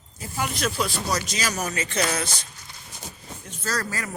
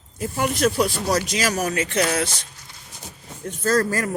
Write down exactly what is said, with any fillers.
They probably should put some more jam on it because it's very minimal.